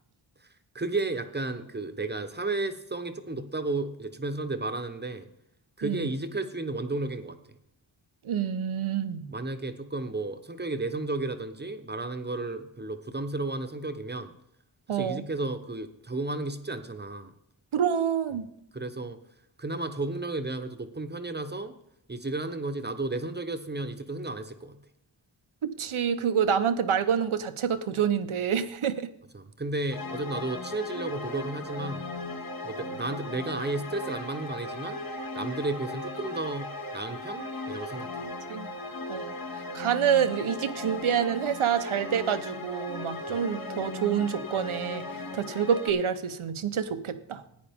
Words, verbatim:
그게 약간 그 내가 사회성이 조금 높다고 이제 주변 사람들 말하는데 그게 음, 이직할 수 있는 원동력인 것 같아. 음, 만약에 조금 뭐 성격이 내성적이라든지 말하는 거를 별로 부담스러워하는 성격이면 사실 어, 이직해서 그 적응하는 게 쉽지 않잖아. 그럼, 그래서 그나마 적응력이 내가 그래도 높은 편이라서 이직을 하는 거지. 나도 내성적이었으면 이직도 생각 안 했을 것 같아. 그치. 그거 남한테 말 거는 거 자체가 도전인데. 맞아. 근데 어쨌든 나도 친해지려고 노력은 하지만 뭐 내- 나한테 내가 아예 스트레스를 안 받는 건 아니지만 남들에 비해서는 조금 더 나은 편이라고 생각해. 그치. 어, 가는, 이직 준비하는 회사 잘 돼가지고, 막 좀 더 좋은 조건에 더 즐겁게 일할 수 있으면 진짜 좋겠다.